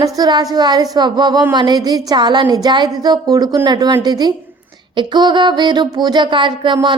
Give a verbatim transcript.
ధనస్సు రాశి వారి స్వభావం అనేది చాలా నిజాయితీతో కూడుకున్నటువంటిది. ఎక్కువగా వీరు పూజా కార్యక్రమాలు